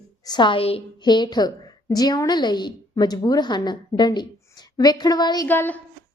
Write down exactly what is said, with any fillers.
ਸਾਏ ਹੇਠ ਜਿਉਣ ਲਈ ਮਜਬੂਰ ਹਨ। ਡੰਡੀ ਵੇਖਣ ਵਾਲੀ ਗੱਲ